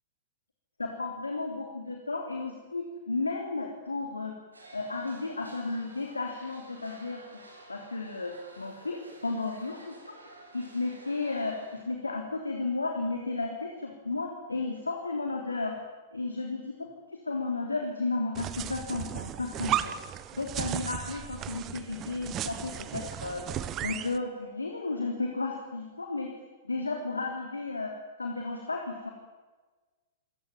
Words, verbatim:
Ça prend vraiment beaucoup de temps et aussi même pour, heu heu, arriver à faire le détachement, c'est-à-dire parce que, heu, mon fils, pendant le jour, il se mettait, heu, il se mettait à côté de moi, il mettait la tête sur moi et il sentait mon odeur et je lui dis: «Pourquoi tu sens mon odeur?» Il dit: «Non maman, c'est pas sentir». Et ça m'a appris quand on était bébé, peut-être être, heu, en dehors du lait ou je sais pas ce qu'ils font, mais déjà pour arriver, heu, ça me dérange pas qu'ils sentent